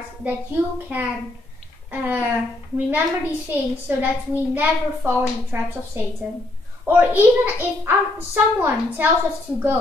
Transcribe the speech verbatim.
that you can uh, remember these things so that we never fall in the traps of Satan. Or even if um, someone tells us to go